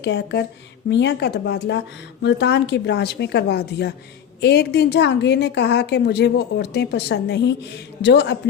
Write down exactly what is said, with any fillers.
कहकर मियाँ का तबादला मुल्तान की ब्रांच में करवा दिया। एक दिन जहांगीर ने कहा कि मुझे वो औरतें पसंद नहीं जो अपनी